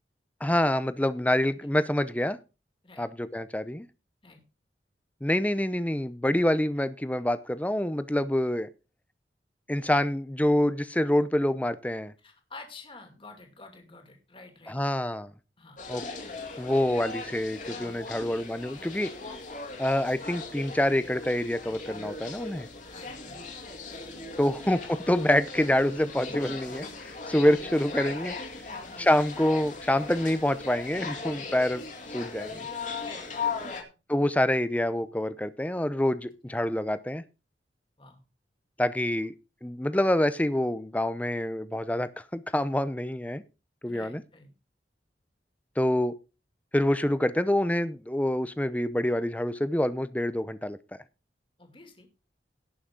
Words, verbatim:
हाँ, मतलब नारियल क मैं समझ गया, राइट, आप जो कहना चाह रही हैं। राइट। नहीं, नहीं, नहीं, नहीं, नहीं, बड़ी वाली मैं की मैं बात कर रहा हूँ मतलब इंसान जो जिससे रोड पे लोग मारते हैं। अच्छा, got it, got it, got it. Right, right, right. हाँ, हाँ, ओ वो वाली से क्योंकि उन्हें झाड़ू-वाड़ू मारनी हो क्योंकि अ, आई थिंक तीन चार एकड़ का एरिया कवर करना होता है ना उन्हें, तो वो तो बैठ के झाड़ू से पॉसिबल नहीं है। सुबह से शुरू करेंगे, शाम को शाम तक नहीं पहुँच पाएँगे, पैर टूट जाएँगे। तो वो सारा एरिया वो कवर करते हैं और रोज़ झाड़ू लगाते हैं वाह! ताकि मतलब अब वैसे ही वो गाँव में बहुत ज़्यादा का काम-वाम नहीं है to be right, honest. Right. तो फिर वो शुरू करते हैं तो उन्हें वो उसमें भी बड़ी वाली झाड़ू से भी ऑलमोस्ट डेढ़ दो घंटा लगता है। ऑब्वियसली।